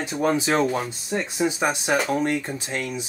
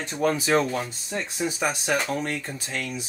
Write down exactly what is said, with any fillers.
to one zero one six, since that set only contains